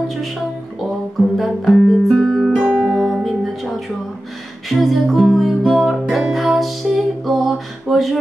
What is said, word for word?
着生活，空荡荡的自我，莫名的焦灼。时间鼓励我，任它奚落，我只